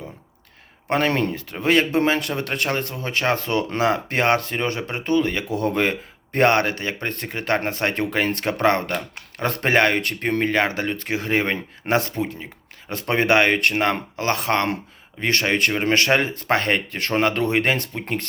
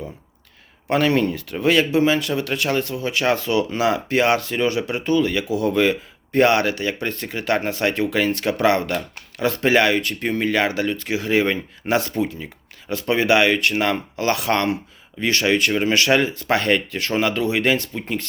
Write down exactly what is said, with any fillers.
Пане міністре, ви якби менше витрачали свого часу на піар Сережи Притули, якого ви піарите як прес-секретар на сайті «Українська Правда», розпиляючи півмільярда людських гривень на спутник, розповідаючи нам лахам, вішаючи вермішель спагетті, що на другий день спутник